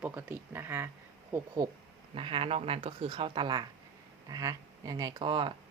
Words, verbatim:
ปกตินะคะหกหกนะคะนอกนั้นก็คือเข้าตลาดนะคะยังไงก็